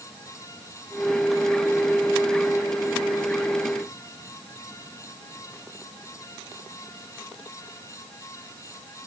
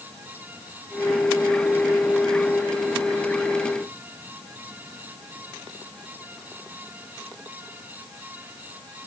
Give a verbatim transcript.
(no speech)